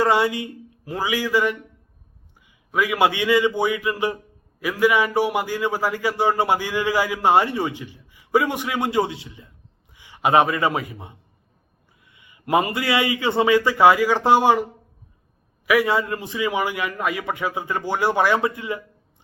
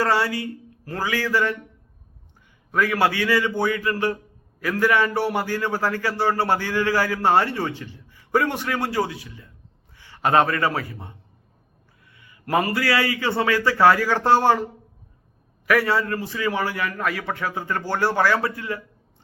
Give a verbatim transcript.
റാണി, മുരളീധരൻ ഇവർക്ക് മദീനയിൽ പോയിട്ടുണ്ട്. എന്തിനാണ്ടോ മദീന, തനിക്ക് എന്തുകൊണ്ടോ മദീനയുടെ കാര്യം എന്ന് ആരും ചോദിച്ചില്ല, ഒരു മുസ്ലിമും ചോദിച്ചില്ല. അത് അവരുടെ മഹിമ. മന്ത്രിയായിരിക്കുന്ന സമയത്ത് കാര്യകർത്താവാണ്. ഏ ഞാനൊരു മുസ്ലിമാണ്, ഞാൻ അയ്യപ്പ ക്ഷേത്രത്തിൽ പോലെന്ന് പറയാൻ പറ്റില്ല.